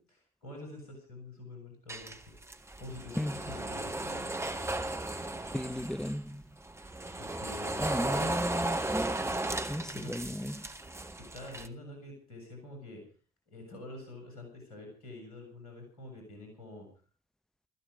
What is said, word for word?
con esa sensación de supermercado. Sí, literal. No sé cuál no es. Estaba viendo, ¿no? Que te decía como que eh, todos los Santa Isabel que he ido alguna vez como que tienen como